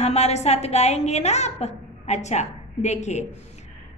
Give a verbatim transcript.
हमारे साथ गाएंगे ना आप। अच्छा देखिए,